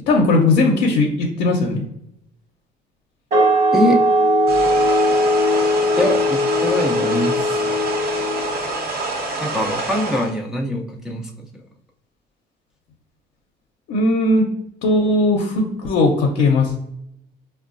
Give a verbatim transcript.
多分これ僕全部九州言ってますよね。えいや、言ってないと思います。なんかあの、ハンガーには何をかけますか、じゃあ。うーんと、服をかけます。